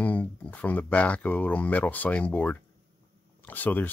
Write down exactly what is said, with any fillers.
from the back of a little metal signboard. So there's